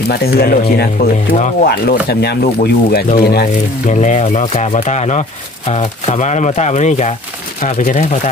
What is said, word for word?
มาแต่เฮือนโลดสินะเปิดจุ๊วดโลดทำยามลูกบ่อยู่กันสินะแม่นแล้วเนาะกะบ่ต้าเนาะอ่าเข้ามาแล้วบ่ต้ามื้อนี้กะอ่าเป็นจังได๋บ่ต้า